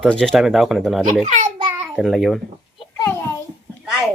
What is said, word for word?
तर जस्ट आम्ही दवाखान्यातून आलेलो आहे त्यांना घेऊन.